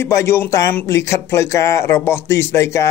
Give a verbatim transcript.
บายงตามลิขิตเพลการะบอบตีสไดกา